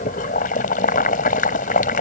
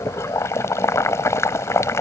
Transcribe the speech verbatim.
(no speech)